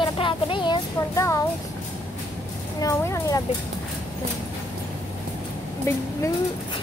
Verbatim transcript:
Get a pack of these for dogs. No, we don't need a big, big boot.